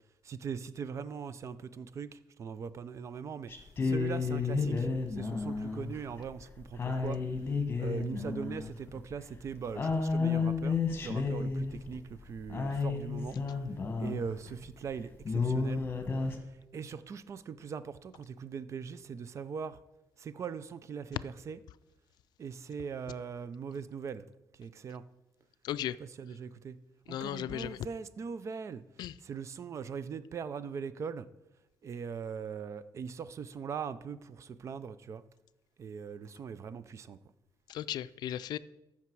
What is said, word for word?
Si t'es, si t'es vraiment, c'est un peu ton truc, je t'en envoie pas énormément, mais celui-là c'est un classique, c'est son son le plus connu et en vrai on se comprend pourquoi. Euh, Moussa Donnez à cette époque-là c'était bah, je pense le meilleur rappeur, le rappeur le plus technique, le plus fort du moment. Et euh, ce feat-là il est exceptionnel. Et surtout je pense que le plus important quand tu écoutes Ben P L G c'est de savoir c'est quoi le son qui l'a fait percer. Et c'est euh, Mauvaise Nouvelle qui est excellent. Ok. Je sais pas si tu as déjà écouté. Non, okay, non, jamais, jamais. Mauvaise Nouvelle. C'est le son, genre il venait de perdre à Nouvelle École et, euh, et il sort ce son-là un peu pour se plaindre, tu vois. Et euh, le son est vraiment puissant, quoi. Ok, et il a fait